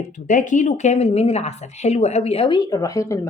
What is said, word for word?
ده كيلو كامل من العسل، حلو أوي، أوي الرحيق الم